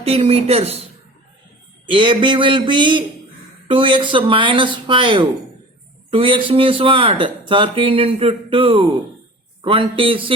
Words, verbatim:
fifteen meters. A B will be two x minus five. two x means what? thirteen into two, twenty-six.